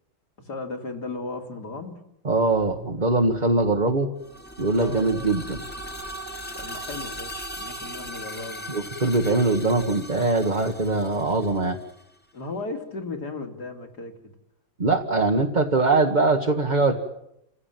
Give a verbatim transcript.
صلاح ده فين؟ ده اللي هو في متغمر. اه، عبد الله بن خالد جربه، يقول لك جامد جدا. طب ما حلو ده، ممكن نروح نجربه. والفطير بيتعمل قدامك وانت قاعد، وحاجه كده عظمه يعني. ما هو اي فطير بيتعمل قدامك كده كده. لا يعني انت تبقى قاعد بقى تشوف الحاجه